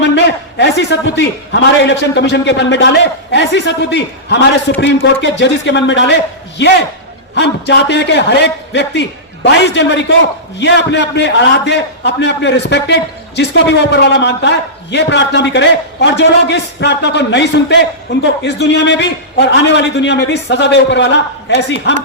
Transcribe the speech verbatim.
मन में ऐसी सद्बुद्धि हमारे इलेक्शन कमीशन के मन में डाले, ऐसी सद्बुद्धि हमारे सुप्रीम कोर्ट के जजेस के मन में डाले। ये हम चाहते हैं कि हर एक व्यक्ति बाईस जनवरी को ये अपने अपने आराध्य, अपने अपने रिस्पेक्टेड, जिसको भी वो ऊपर वाला मानता है, ये प्रार्थना भी करे। और जो लोग इस प्रार्थना को नहीं सुनते उनको इस दुनिया में भी और आने वाली दुनिया में भी सजा दे ऊपर वाला। ऐसी हम